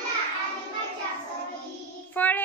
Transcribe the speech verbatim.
फळे